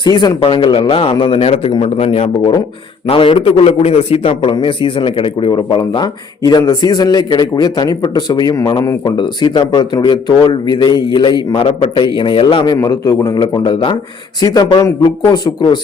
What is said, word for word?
Season பழங்கள் எல்லாம் அந்தந்த நேரத்துக்கு மட்டும்தான் ஞாபகம் வரும். நாம் எடுத்துக்கொள்ளக்கூடிய இந்த சீத்தாப்பழமே சீசனில் கிடைக்கக்கூடிய ஒரு பழம் தான். இது அந்த சீசன்லேயே கிடைக்கக்கூடிய தனிப்பட்ட சுவையும் மனமும் கொண்டது. சீத்தாப்பழத்தினுடைய தோல், விதை, இலை, மரப்பட்டை என எல்லாமே மருத்துவ குணங்களை கொண்டது தான். சீத்தாப்பழம் குளுக்கோஸ், சுக்ரோஸ்